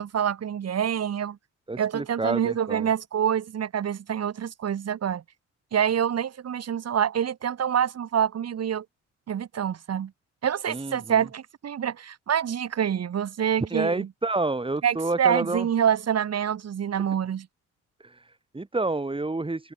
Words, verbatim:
não falar com ninguém, eu Tá eu tô tentando explicado resolver então. minhas coisas, minha cabeça tá em outras coisas agora. E aí eu nem fico mexendo no celular. Ele tenta ao máximo falar comigo e eu evitando, sabe. Eu não sei se isso é certo, o Uhum. que que você tem pra uma dica aí, você É, que então, eu tô experts acabando em relacionamentos e namoros. Então, eu rece